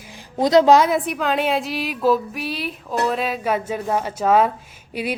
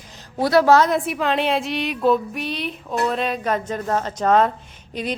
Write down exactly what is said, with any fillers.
ਉਹ ਤੋਂ ਬਾਅਦ ਅਸੀਂ ਪਾਣੇ ਆ ਜੀ ਗੋਭੀ और गाजर का अचार। ਇਹਦੀ